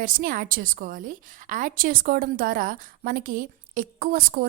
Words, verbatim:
పేర్స్ని add చేసుకోవాలి. Add చేసుకోవడం ద్వారా మనకి ఎక్కువ స్కోర్